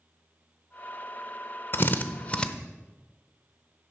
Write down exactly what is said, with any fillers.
(no speech)